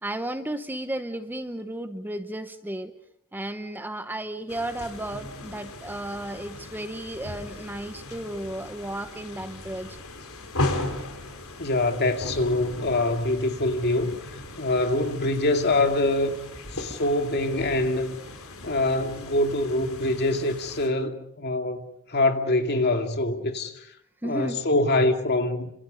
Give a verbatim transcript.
I want to see the living root bridges there, and uh, I heard about that. Uh, it's very uh, nice to walk in that bridge. Yeah, that's so uh, beautiful view. Uh, root bridges are uh, so big, and uh, go to root bridges. It's uh, uh, heartbreaking. Also, it's uh, so high from